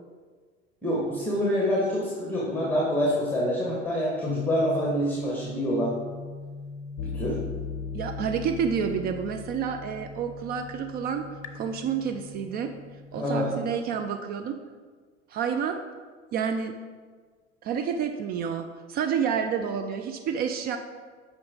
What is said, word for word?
Yok, bu silver air'lerde çok sıkıntı yok. Bunlar daha kolay sosyalleşen, hatta yani çocuklarla falan iletişim aşırı iyi olan bir tür. Ya hareket ediyor bir de bu. Mesela e, o kulağı kırık olan komşumun kedisiydi. O taksideyken bakıyordum. Hayvan yani hareket etmiyor. Sadece yerde dolanıyor. Hiçbir eşya